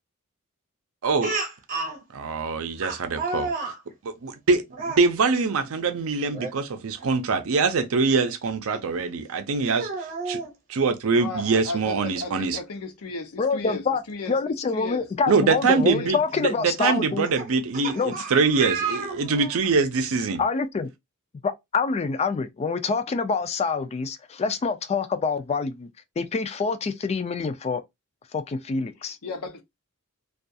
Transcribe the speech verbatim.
Oh. Oh, he just had a call. They they value him at one hundred million because of his contract. He has a three years contract already. I think he has two, two or three years more on his on his. I think it's two years. It's Bro, two years. It's two years. It's two years. No, the time they bid, the, the time they brought the bid, he no. it's three years. It, it will be two years this season. I listen, but Amrin, Amrin, when we're talking about Saudis, let's not talk about value. They paid forty-three million for fucking Felix. Yeah, but. The